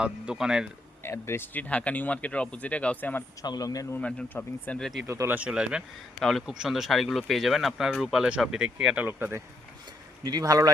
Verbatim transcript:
দোকানের অ্যাড্রেসটি ঢাকা নিউ মার্কেটের অপোজিটে গাউসিয়া মার্কেট সংলগ্নে নূর ম্যানশন শপিং সেন্টারে তৃতীয়তলা চলে আসবেন, তাহলে খুব সুন্দর শাড়িগুলো পেয়ে যাবেন আপনার রূপালের শপটি থেকে ক্যাটালগটাতে। যদি ভালো লাগে